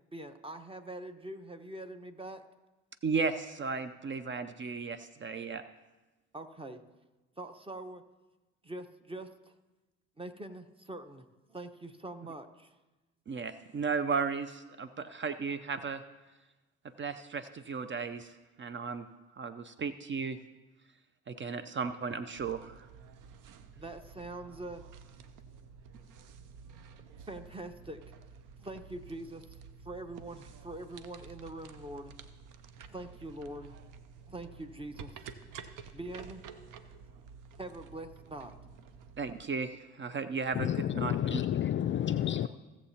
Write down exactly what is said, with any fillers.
Brilliant. I have added you. Have you added me back? Yes, I believe I added you yesterday, yeah. Okay. So, so just, just making certain. Thank you so much. Yeah, no worries. I hope you have a, a blessed rest of your days, and I'm, I will speak to you again at some point, I'm sure. That sounds uh, fantastic. Thank you, Jesus, for everyone, for everyone in the room, Lord. Thank you, Lord. Thank you, Jesus. Bien, have a blessed night. Thank you. I hope you have a good night.